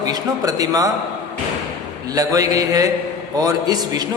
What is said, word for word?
विष्णु प्रतिमा लगवाई गई है और इस विष्णु